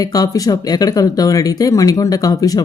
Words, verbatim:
coffee shop ఎక్కడ కలుద్దామని అడిగితే మణికొండ కాఫీ షాప్